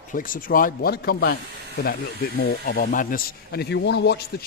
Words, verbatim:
click subscribe. Why not come back for that little bit more of our madness? And if you want to watch the